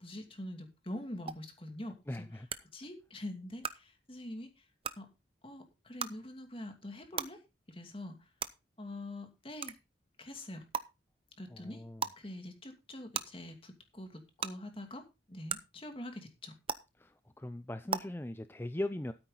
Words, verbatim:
뭐지? 저는 이제 영어 공부하고 있었거든요. 그래서 네. 뭐지? 이랬는데 선생님이 어, 어 그래 누구누구야 너 해볼래? 이래서 어 네 했어요. 그랬더니 오. 그 이제 쭉쭉 이제 붙고 붙고 하다가 네 취업을 하게 됐죠. 어, 그럼 말씀해 주시는 이제 대기업이면